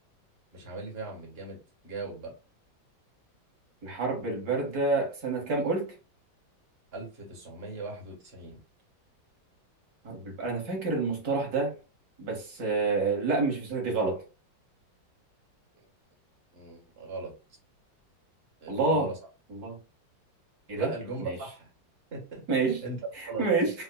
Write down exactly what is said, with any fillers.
مش عامل لي فيها يا عم الجامد، جاوب بقى. الحرب الباردة سنة كام قلت؟ ألف وتسعمية وواحد وتسعين. حرب الب... أنا فاكر المصطلح ده، بس آه، لا مش في السنة دي غلط. مم، غلط. الجملة الله. صح. الله. إيه لا، ده؟ الجملة ماشي. صح. ماشي. انت غلط. ماشي.